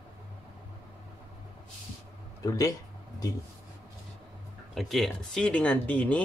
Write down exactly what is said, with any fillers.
Tulis D. Okey, C dengan D ni